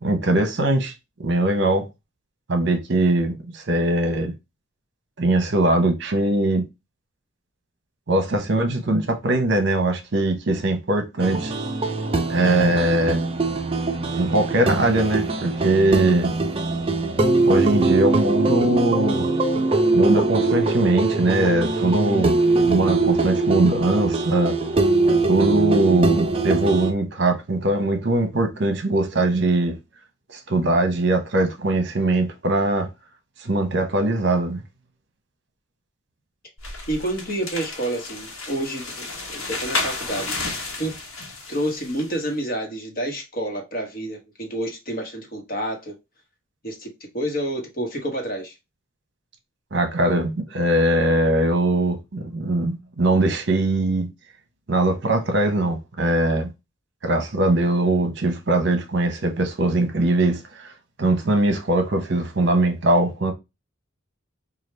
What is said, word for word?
Interessante, bem legal saber que você tem esse lado que gosta, acima de tudo, de aprender, né? Eu acho que, que isso é importante é, em qualquer área, né? Porque hoje em dia o mundo muda constantemente, né? É tudo uma constante mudança, tudo evolui muito rápido, então é muito importante gostar de estudar, de ir atrás do conhecimento para se manter atualizado, né? E quando tu ia pra escola, assim, hoje, tu tá na faculdade, tu trouxe muitas amizades da escola pra vida, com quem tu hoje tem bastante contato, esse tipo de coisa, ou, tipo, ficou pra trás? Ah, cara, é, eu não deixei nada para trás, não. É, graças a Deus eu tive o prazer de conhecer pessoas incríveis, tanto na minha escola que eu fiz o fundamental, quanto